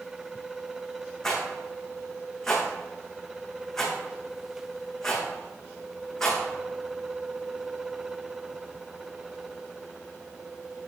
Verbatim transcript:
(no speech)